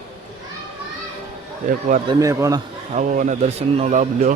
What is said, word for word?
એકવાર તમે પણ આવો અને દર્શનનો લાભ લ્યો.